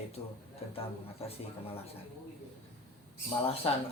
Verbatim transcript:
Itu tentang mengatasi kemalasan. Kemalasan